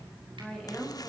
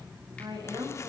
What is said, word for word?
I am